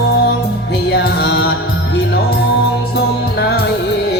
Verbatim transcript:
ให้ญาติพี่น้องทรงนาย